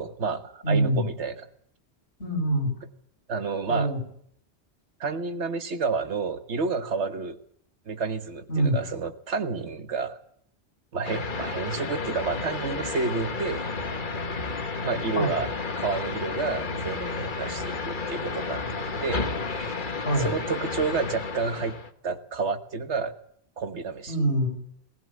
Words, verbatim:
まあ、愛の子みたいな。うん。あの、まあ、おタンニンナメシ川の色が変わるメカニズムっていうのが、うん。そのタンニンが、まあ、変、まあ、変色っていうか、まあ、タンニンの成分で、まあ、色が、はい。川の色が透明度を出していくっていうことになっていて、そのはい。特徴が若干入った川っていうのがコンビなめし。うん。